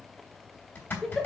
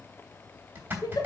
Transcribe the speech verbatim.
(no speech)